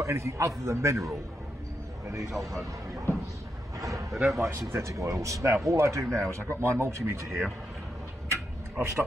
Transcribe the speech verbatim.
anything other than mineral in these old ones. They don't like synthetic oils. Now, all I do now is I've got my multimeter here. I've stuck